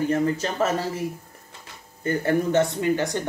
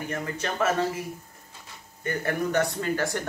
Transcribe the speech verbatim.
मिर्चा पा दूंगी ते इनू दस मिनट असें